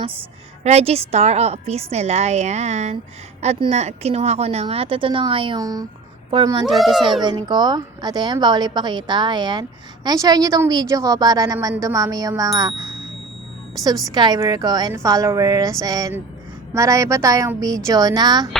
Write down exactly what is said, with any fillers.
register office nila. Ayan. At na, kinuha ko na nga. At ito na nga yung four month thirty-seven ko. At ayan, bawal ipakita. Ayan. And share nyo tong video ko para naman dumami yung mga subscriber ko and followers. And marami pa tayong video na